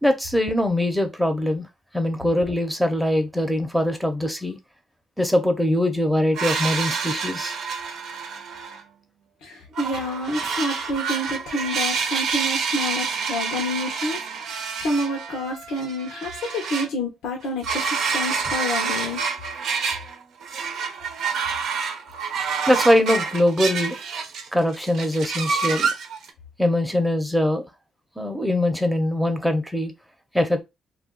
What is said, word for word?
That's uh, you know major problem. I mean, coral reefs are like the rainforest of the sea. They support a huge variety of marine species. Yeah, it's heartbreaking to think that something as small as carbon emissions from our cars can have such a huge impact on ecosystems around us. That's why you know global corruption is essential. Invention is uh, uh, invention in one country affect